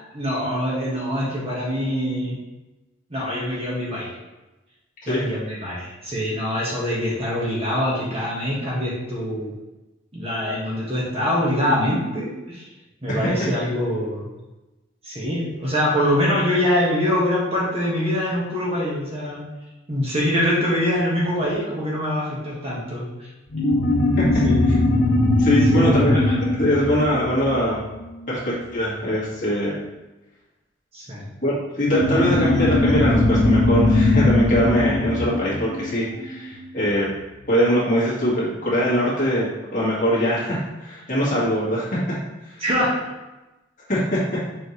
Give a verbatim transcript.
No, eh, no, es que para mí, no, yo me quedo en mi país. Yo me ¿Sí? quedo en mi país. Sí, no, eso de que estar obligado a que cada mes cambies tu, la, en donde tú estás obligadamente, me parece algo, sí, o sea, por lo menos yo ya he vivido gran parte de mi vida en un puro país, o sea, seguir el resto de mi vida en el mismo país como que no me va a afectar tanto. Sí. Sí, sí, bueno, también es buena, buena perspectiva. Este, Sí. bueno, sí, tal, tal vez cambie, la cambie la respuesta. Mejor también quedarme en un solo país, porque sí, eh, puede uno, como dices tú, que Corea del Norte, a lo mejor ya, ya no salgo, ¿verdad?